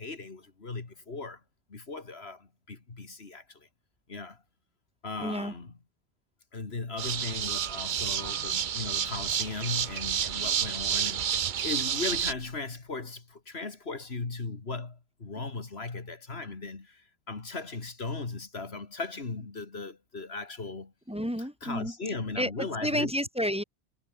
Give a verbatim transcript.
heyday was really before before the um, B- BC actually. Yeah. Um, yeah. And then other thing was also the you know the Colosseum and, and what went on, and it really kind of transports transports you to what Rome was like at that time. And then I'm touching stones and stuff. I'm touching the the, the actual mm-hmm. Colosseum, and it, I'm realizing it's living history.